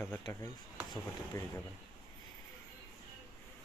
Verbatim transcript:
হাজার টাকায় সোফাটি পেয়ে যাবেন।